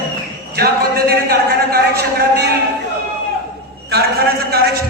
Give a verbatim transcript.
ज्या पद्धतीने कारखाना कार्यक्षेत्रातील कारखान्याचं कार्यक्षेत्र